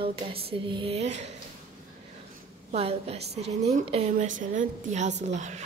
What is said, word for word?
Qəsri. Vayl qəsrinin e, məsələn yazılar.